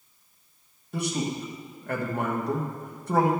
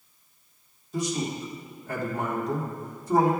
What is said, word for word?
Just look at it, my little. Throw it